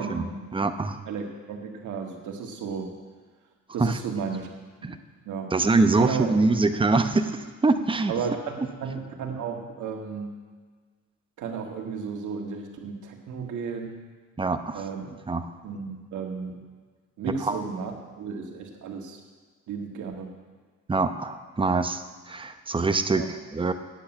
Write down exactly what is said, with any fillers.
Ja. Electronica, also das ist so, das ist so meine. Ja. Das sagen so viele Musiker. Aber kann, kann auch, ähm, kann auch irgendwie so, so in die Richtung Techno gehen. Ja. Ähm, ja. Ähm, Mix und Master ist echt alles liebend gerne. Ja, nice. So richtig. Äh,